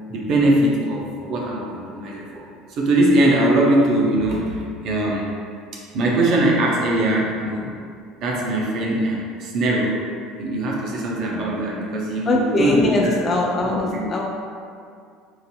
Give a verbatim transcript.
the benefit of what I'm compromising for. So to this end, I would love you to, you know, um, my question I asked earlier, you know, that's my friend uh, scenario. You you have to say something about that because you Okay, don't. yes, I'll, I'll, I'll